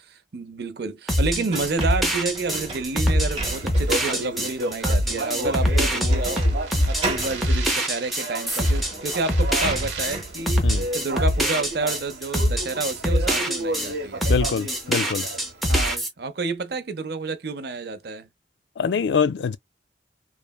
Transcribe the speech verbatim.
बिल्कुल। लेकिन मज़ेदार चीज़ है कि अपने दिल्ली में अगर बहुत अच्छे तरीके से दुर्गा पूजा मनाई जाती है, अगर आप दिल्ली आओ आपको एक बार जैसे दशहरे के टाइम पर, क्योंकि आपको पता होगा शायद कि जो दुर्गा पूजा होता है और जो दशहरा होती है वो साथ में मनाई जाती है। बिल्कुल बिल्कुल। हाँ, आपको ये पता है कि दुर्गा पूजा क्यों मनाया जाता है? नहीं,